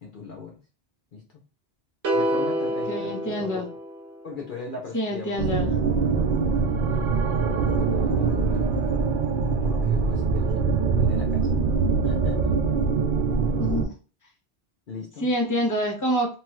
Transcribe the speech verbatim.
en tus labores. ¿Listo? De forma estratégica. Sí, entiendo. Porque tú eres la persona. Sí, entiendo. Por lo que veo más inteligente, el de la casa. Listo. Sí, entiendo. Es como